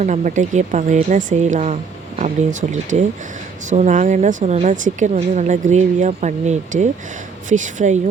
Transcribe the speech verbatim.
நம்மகிட்ட கேட்பாங்க என்ன செய்யலாம் அப்படின்னு சொல்லிட்டு. ஸோ நாங்கள் என்ன சொன்னோன்னா சிக்கன் வந்து நல்லா கிரேவியாக பண்ணிவிட்டு ஃபிஷ் ஃப்ரையும்